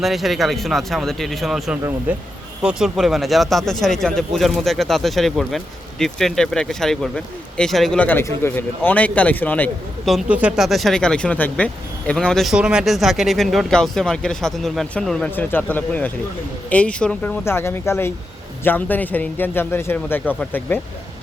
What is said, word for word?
Jamdani sari collection আছে আমাদের traditional শোরুমের মধ্যে প্রচুর পরিমাণে। যারা তাঁতের শাড়ি চান যে পূজার মধ্যে একটা তাঁতের শাড়ি পরবেন, ডিফারেন্ট টাইপের একটা শাড়ি পরবেন, এই শাড়িগুলো কালেকশন করে ফেলবেন। অনেক কালেকশন, অনেক তন্তুসের তাঁতের শাড়ি কালেকশনে থাকবে। এবং আমাদের showroom address Dhaka elephant road, Gausia মার্কেটের সাথে নূর ম্যানশন, নূর ম্যানশনের চারতলা পূর্ণিমা শাড়ি। এই শোরুমটার মধ্যে আগামীকাল এই জামদানি শাড়ি, ইন্ডিয়ান জামদানি শাড়ির মধ্যে একটা অফার থাকবে।